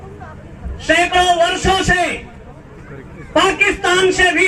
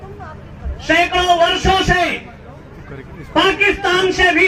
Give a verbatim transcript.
सैकड़ों वर्षों से पाकिस्तान से भी